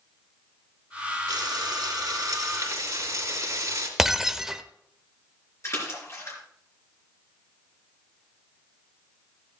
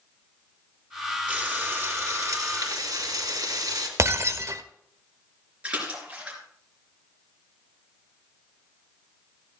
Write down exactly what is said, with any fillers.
(no speech)